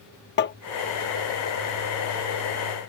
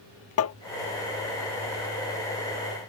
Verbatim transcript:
(no speech)